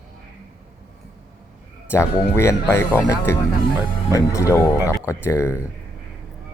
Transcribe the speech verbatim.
จากวงเวียนไปก็ไม่ถึงหนึ่งกิโลครับก็เจอ